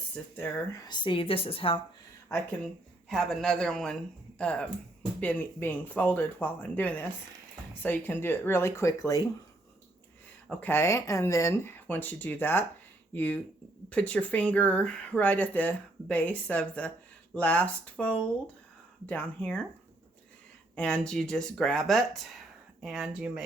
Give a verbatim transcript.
sit there. See, this is how I can have another one uh, being, being folded while I'm doing this. So you can do it really quickly. Okay, and then once you do that, you put your finger right at the base of the last fold down here, and you just grab it and you make